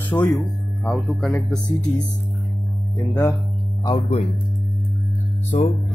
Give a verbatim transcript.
show you how to connect the C Ts in the outgoing. So